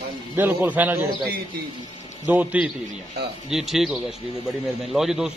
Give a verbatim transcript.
बिल्कुल फाइनल जी दो तीह तीह जी ठीक हो गया शबीर भाई, बड़ी मेहरबानी। लो जी दोस्तों